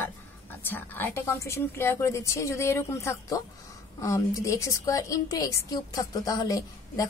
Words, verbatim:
আচ্ছা, আরেকটা confusion clear করে দিচ্ছি। যদি এরকম থাকতো, যদি x square into x cube থাকতো, তাহলে দেখো